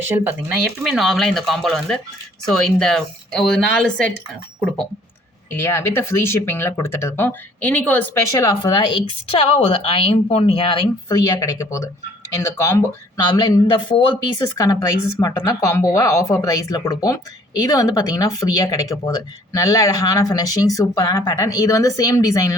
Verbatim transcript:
Special பார்த்தீங்கன்னா எப்பவுமே நார்மலாக இந்த காம்போவில் வந்து ஸோ இந்த ஒரு நாலு செட் கொடுப்போம் இல்லையா, வித் ஃப்ரீ ஷிப்பிங்கில் கொடுத்துட்டு இருக்கோம். இன்றைக்கி ஒரு ஸ்பெஷல் ஆஃபர் தான், எக்ஸ்ட்ராவாக ஒரு ஐம்பொன் இயரிங் ஃப்ரீயாக கிடைக்க போகுது. இந்த காம்போ நார்மலாக இந்த ஃபோர் பீசஸ்க்கான ப்ரைஸஸ் மட்டும்தான் காம்போவாக ஆஃபர் ப்ரைஸில் கொடுப்போம். இது வந்து பார்த்திங்கன்னா ஃப்ரீயாக கிடைக்க போகுது. நல்ல அழகான ஃபினிஷிங், சூப்பரான பேட்டர்ன். இது வந்து சேம் டிசைன்